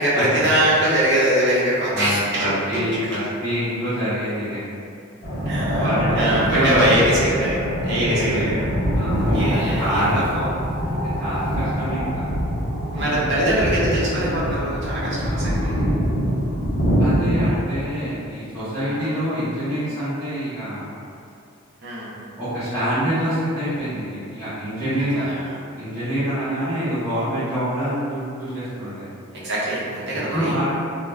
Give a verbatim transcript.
Eh, berarti నాకు జరిగేది అదేలే ఇంక కామన్‌గా. ప్రతి ప్రతి ఇంట్లో జరిగేది ఇదే. ఆ! వాళ్ళని ఆ! పుణ్యమా ఏం చేసేది? ఏం చేసేది? ఆ! ఏ చాలా అంటే చాలా కష్టం ఇంకా. మన తల్లిదండ్రులకి ఎందుకు తెలుసుకోలేకపోతున్నారు? చాలా కష్టం ఆ సంగతి. అదే అంటే ఈ సొసైటీలో ఇంజినీర్స్ అంటే ఇగ హ్మ్. ఒక స్టాండర్డ్‌లా సెట్ అయిపోయింది. ఇగ ఇంజినీర్ హ్మ్. ఇంజినీర్ అనంగానే ఏదో గవర్నమెంట్ జాబ్‌లా చూ చూజ్ చేసుకునుడే. ఎగ్జాక్ట్‌లీ. అంతే కదా ఆ! మరి.